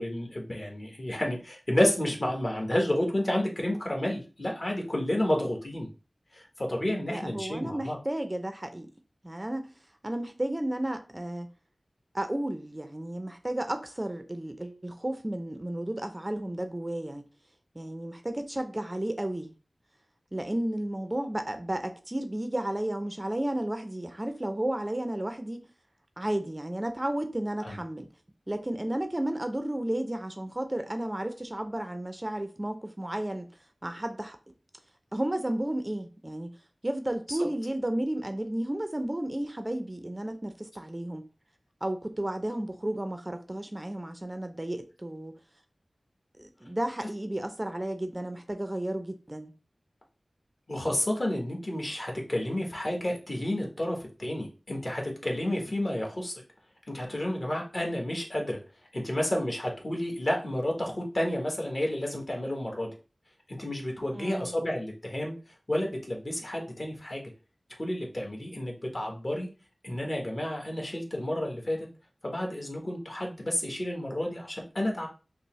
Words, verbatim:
ال ب يعني يعني الناس مش ما ما عندهاش ضغوط وأنتِ عندِك كريم كراميل، لأ عادي كلّنا مضغوطين، فطبيعي إن لأ، إحنا هو نshare أنا مع بعض. محتاجة ده حقيقي، يعني أنا أنا محتاجة إن أنا آآ أقول، يعني محتاجة أكسر ال ال الخوف من من ردود أفعالهم ده جوايا، يعني محتاجة أتشجّع عليه أوي، لإن الموضوع بقى بقى كتير بييجي عليَّ ومش عليَّ أنا لوحدي، عارف لو هو عليَّ أنا لوحدي عادي، يعني أنا اتعودت إن أنا فاهمِك. أتحمّل، لكن إن أنا كمان أضُر ولادي عشان خاطر أنا ما عرفتش أعبّر عن مشاعري في موقف معيّن مع حد ح هُم ذنبهم إيه؟ يعني يفضل طول بالضبط. الليل ضميري مأنِّبني، هُم ذنبهم إيه يا حبايبي إن أنا اتنرفزت عليهم، أو كنت واعداهم بخروجة ما خرجتهاش معاهم عشان أنا اتضايقت و ده حقيقي بيأثّر عليَّ جدًا، أنا محتاجة أغيّره جدًا. وخاصةً إن أنتِ مش هتتكلّمي في حاجة تهين الطرف التاني، أنتِ هتتكلّمي فيما يخُصِّك، أنتِ هتقولي لهم: "يا جماعة أنا مش قادرة." أنتِ مثلًا مش هتقولي لأ مرات أخوه التانية مثلًا هي اللي لازم تعمله المرّة دي، أنتِ مش بتوجّهي إمم. أصابع الاتهام ولا بتلبّسي حد تاني في حاجة، أنتِ كل اللي بتعمليه إنِّك بتعبّري إن أنا يا جماعة أنا شِلت المرّة اللي فاتت، فبعد إذنكم أنتم حد بس يشيل المرّة دي عشان أنا تعبت.